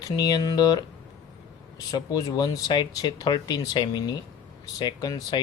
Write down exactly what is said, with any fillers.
ની અંદર suppose one side છે થર્ટીન સેમીની, સેકન્ડ સાઈડ